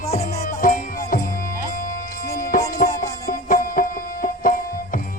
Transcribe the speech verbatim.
Wala may paalam ni Bala. Mini wala may paalam ni Bala.